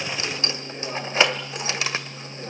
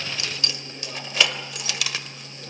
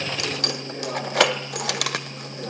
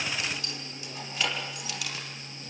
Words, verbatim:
(no speech)